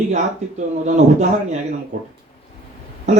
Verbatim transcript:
ಹೀಗೆ ಆಗ್ತಿತ್ತು ಅನ್ನೋದನ್ನು ಉದಾಹರಣೆಯಾಗಿ ನಮ್ಗೆ ಕೊಟ್ಟರು. ಅಂದ್ರೆ